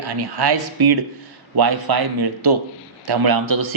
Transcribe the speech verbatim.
आणि high speed wifi मिळतो. त्यामुळे आमचा जो